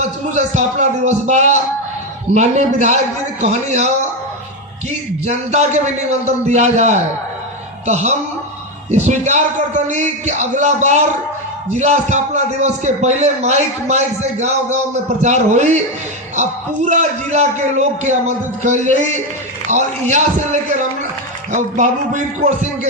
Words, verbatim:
सचमुच स्थापना दिवस बा। माननीय विधायक जी की कहानी है कि जनता के भी निमंत्रण दिया जाए, तो हम स्वीकार करते नहीं कि अगला बार जिला स्थापना दिवस के पहले माइक माइक से गांव गांव में प्रचार हुई, अब पूरा जिला के लोग के आमंत्रित कर जाई और यहाँ से लेकर बाबू वीर कुंवर सिंह के